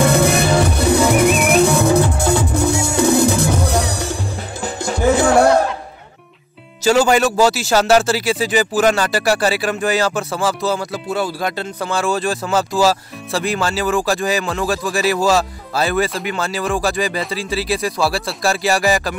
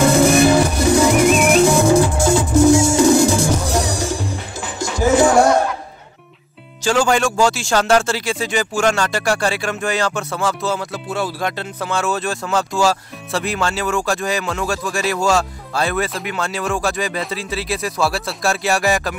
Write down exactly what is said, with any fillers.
चलो भाई लोग, बहुत ही शानदार तरीके से जो है पूरा नाटक का कार्यक्रम जो है यहाँ पर समाप्त हुआ। मतलब पूरा उद्घाटन समारोह जो है समाप्त हुआ। सभी मान्यवरों का जो है मनोगत वगैरह हुआ। आए हुए सभी मान्यवरों का जो है बेहतरीन तरीके से स्वागत सत्कार किया गया।